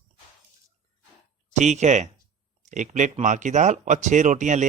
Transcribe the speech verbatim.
ठीक है, एक प्लेट माँ की दाल और छः रोटियां ले